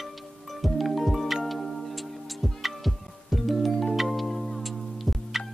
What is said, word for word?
(no speech)